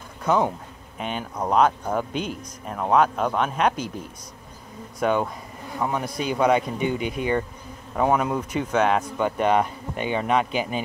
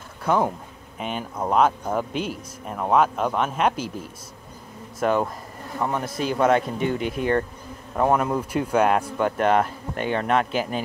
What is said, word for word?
comb and a lot of bees and a lot of unhappy bees. So I'm going to see what I can do to here. I don't want to move too fast, but uh, they are not getting any